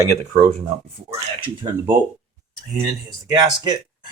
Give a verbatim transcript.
I can get the corrosion out before I actually turn the bolt. And here's the gasket.